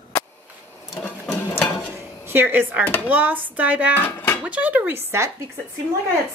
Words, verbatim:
Here is our gloss dye bath, which I had to reset because it seemed like I had